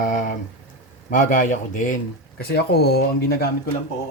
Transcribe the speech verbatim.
uh, magaya ko din. Kasi ako, ang ginagamit ko lang po